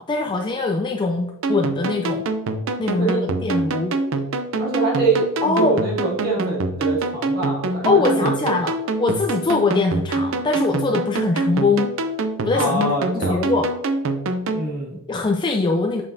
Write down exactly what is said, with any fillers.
但是好像要有那种滚的那种那种那个电炉，而且还得有那个淀粉的肠吧。哦，我想起来了，我自己做过淀粉肠，但是我做的不是很成功。我在想我做过，嗯，很费油那个。